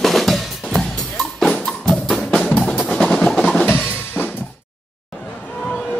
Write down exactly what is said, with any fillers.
(no speech)